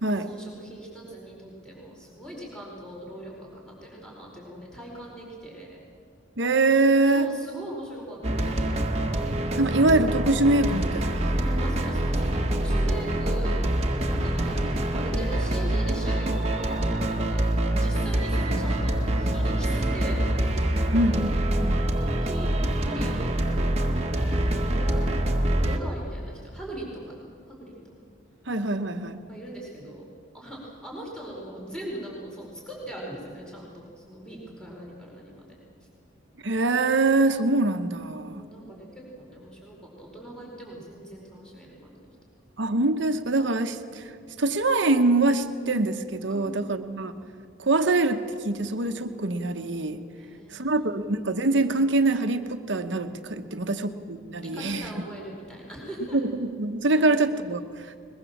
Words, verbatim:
はい。その食品一つにとっても、すごい時間と労力がかかってるんだなっていうのをね、体感できて、へそう、え。すごい面白かったです。なんかいわゆる特殊メイクみたいな。まさにそうですね。特殊メイク、なんか、ある程度 シージー で仕上げるところもあるんだけど、実際にそれちゃんと人に着せて、うんうん本当にハリウッドの、手代わりみたいな人、ハグリッドかなハグリッドはいはいはいはい。がいるんですけど、あ、あの人のところ全部なんかもうその作ってあるんですよね、ちゃんと。そのウィッグから何から何まで。へえ、そうなんだ。うん、なんかね、結構ね、面白かった。大人が行っても全然楽しめる感じでした。あ、本当ですか。だからし、豊島園は知ってるんですけど、だから、壊されるって聞いてそこでショックになり、その後、なんか全然関係ないハリー・ポッターになるって書いて、またショックになり、怒りさえ覚えるみたいな。それからちょっと